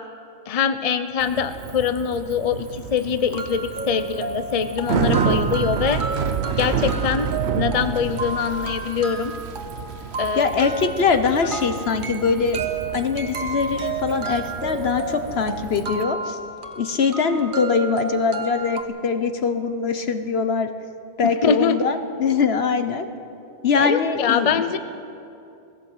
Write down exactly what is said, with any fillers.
hem Aang hem de Korran'ın olduğu o iki seriyi de izledik sevgilimle. Sevgilim onlara bayılıyor ve gerçekten neden bayıldığını anlayabiliyorum. Ee, ya erkekler daha şey sanki böyle anime dizileri falan erkekler daha çok takip ediyor. Şeyden dolayı mı acaba biraz erkekler geç olgunlaşır diyorlar. Belki ondan. Aynen. Yani yok ya bence